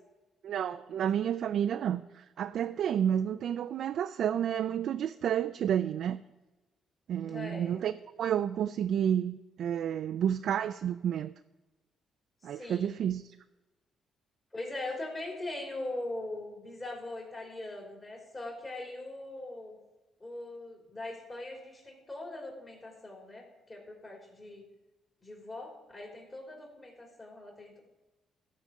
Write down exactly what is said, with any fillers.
Não, na minha família não. Até tem, mas não tem documentação, né? É muito distante daí, né? Não É, tem como eu conseguir é, buscar esse documento. Aí fica sim. difícil. Pois é, eu também tenho bisavô italiano, né? Só que aí o, o da Espanha a gente tem toda a documentação, né? Que é por parte de, de vó. Aí tem toda a documentação, ela tem